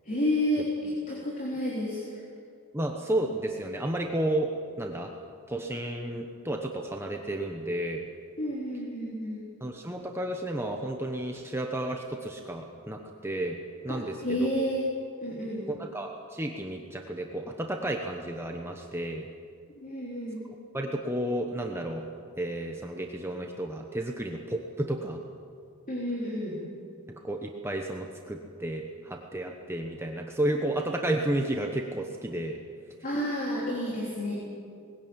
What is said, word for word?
へえ、行ったことないです。まあ、そうですよね。あんまりこう、なんだ、都心とはちょっと離れてるんで、うんうんうんあの下高井シネマは本当にシアターが一つしかなくて、うん。あ、なんですけど、へえ。うんうん。こうなんか地域密着でこう温かい感じがありまして、うんうん。割とこう、なんだろう、えーその劇場の人が手作りのポップとか、うんうんうん。なんかこういっぱいその作って貼ってあってみたいな、なんかそういうこう温かい雰囲気が結構好きで、ああ、いいですね。